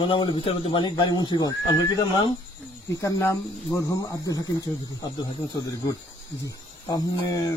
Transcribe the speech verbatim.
বিচারপতি মালিক বাড়ি মুন্সিগঞ্জ। আপনার পিতার নাম? পিতার নাম মরহুম আব্দুল হাকিম চৌধুরী। আব্দুল হাকিম চৌধুরী, গুড। জি। আপনি